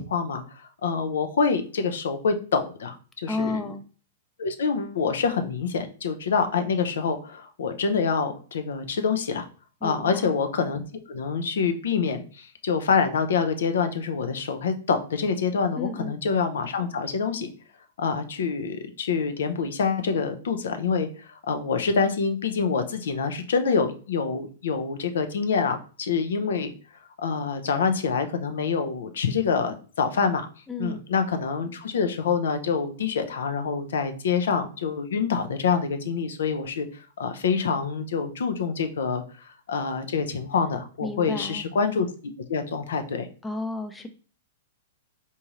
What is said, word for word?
况嘛，呃，我会这个手会抖的，就是哦。对，所以我是很明显就知道，哎，那个时候我真的要这个吃东西了。啊，而且明白。我可能尽可能去避免就发展到第二个阶段，就是我的手开始抖的这个阶段呢，我可能嗯嗯。就要马上找一些东西，呃，去去填补一下这个肚子了。因为，呃，我是担心，毕竟我自己呢是真的有有有这个经验啊，是因为，呃，早上起来可能没有吃这个早饭嘛，嗯，嗯。那可能出去的时候呢就低血糖，然后在街上就晕倒的这样的一个经历，所以我是，呃，非常就注重这个呃，这个情况的，我会时明白。时关注自己的这个状态，对。哦，是